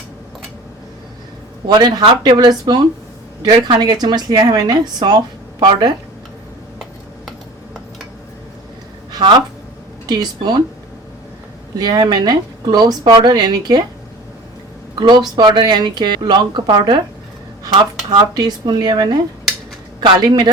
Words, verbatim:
one and half table spoon, डेढ़ खाने का चम्मच लिया है मैंने सौंफ पाउडर, हाफ टी स्पून लिया है मैंने क्लोव्स पाउडर यानी के क्लोव्स पाउडर यानी के लौंग का powder, half half tea spoon लिया मैंने काली मिर्च,